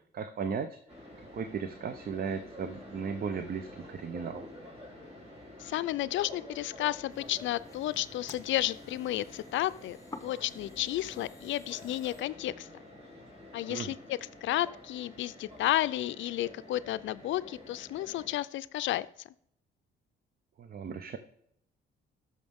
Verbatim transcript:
Как понять, какой пересказ является наиболее близким к оригиналу? Самый надежный пересказ обычно тот, что содержит прямые цитаты, точные числа и объяснение контекста. А если М, текст краткий, без деталей или какой-то однобокий, то смысл часто искажается. понял, обращаю.